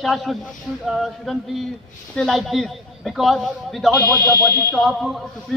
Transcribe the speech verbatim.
Should, should, uh, shouldn't be say like this, because without what the verdict of Supreme